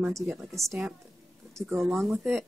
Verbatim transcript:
want to get like a stamp to go along with it.